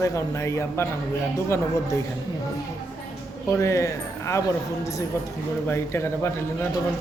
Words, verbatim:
Account নাই পাঠানো দোকানও বদ্ধ এখানে। পরে আবার ফোন দিছে কতক্ষণ পরে, ভাই টাকাটা পাঠালেন না, তখন